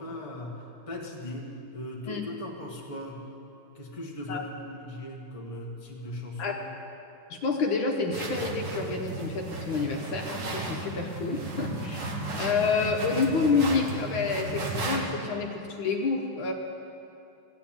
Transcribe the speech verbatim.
pas, pas d'idée. Euh, toi, toi, Mmh. t'en penses quoi? Qu'est-ce que je devrais Ah. privilégier comme euh, type de chanson? Ah, je pense que déjà, c'est une super idée que tu organises une fête pour ton anniversaire. Ça, c'est super cool. Heu, au niveau musique, ah beh, effectivement, il faut qu'il y en ait pour tous les goûts. Heu